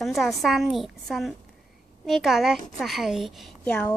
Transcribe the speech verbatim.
咁就三年新。呢個呢，就係有